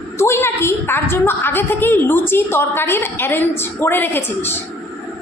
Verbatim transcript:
তুই নাকি তার জন্য আগে থেকেই লুচি তরকারির অ্যারেঞ্জ করে রেখেছিলিস।